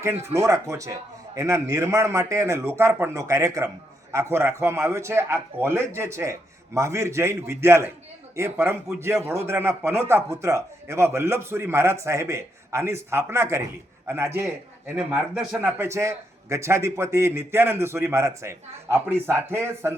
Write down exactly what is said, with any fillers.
Second floor આખો છે એના નિર્માણ માટે અને લોકાર્પણનો કાર્યક્રમ આખો રાખવામાં આવ્યો છે. આ કોલેજ જે છે મહાવીર જૈન વિદ્યાલય એ પરમ પૂજ્ય વડોદરાના પનોતા પુત્ર એવા વલ્લભસુરી મહારાજ સાહેબે આની સ્થાપના કરેલી અને આજે એને માર્ગદર્શન આપે છે ગચ્છાધિપતિ નિત્યાનંદ સુરી મહારાજ સાહેબ. આપણી સાથે